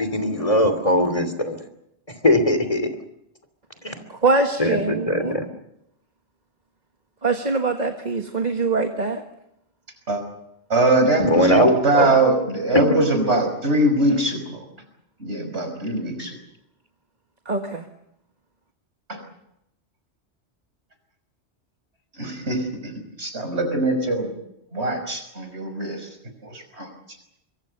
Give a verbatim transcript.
These love poles and stuff. Question. Question about that piece. When did you write that? Uh, uh that was when about I, that was about three weeks ago. Yeah, about three weeks ago. Okay. Stop looking at your watch on your wrist. What's wrong with you?